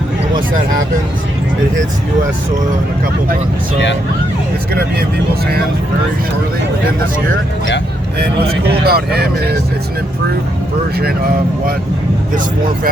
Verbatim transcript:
And once that happens, it hits U S soil in a couple months. So yeah. it's going to be in people's hands very shortly within this year. Yeah. And what's cool about him is it's an improved version of what this form factor